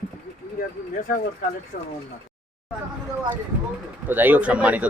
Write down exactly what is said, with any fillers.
তো যাই হোক সম্মানিত